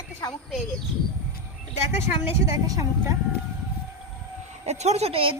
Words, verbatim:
একটা শামুক পেয়ে গেছি। দেখা সামনে এসে দেখা শামুকটা ছোট ছোট